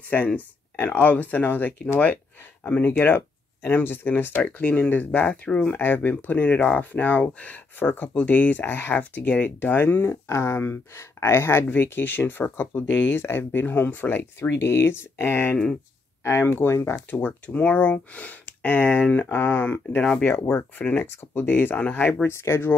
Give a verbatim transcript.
sense. And all of a sudden I was like, you know what? I'm going to get up and I'm just going to start cleaning this bathroom. I have been putting it off now for a couple days. I have to get it done. Um, I had vacation for a couple days. I've been home for like three days and I'm going back to work tomorrow. And um, then I'll be at work for the next couple of days on a hybrid schedule.